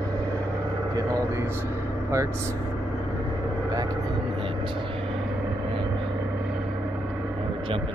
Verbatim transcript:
get all these parts back in it. And now we're jumping